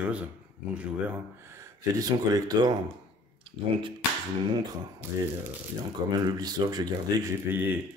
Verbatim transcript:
Donc j'ai ouvert, c'est édition collector, donc je vous le montre, et il euh, y a encore même le blister que j'ai gardé, que j'ai payé